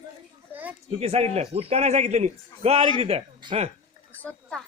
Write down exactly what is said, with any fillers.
तू किती सांगितलं? उत्तर नाही सांगितलं. क आली तिथं. हा स्वतः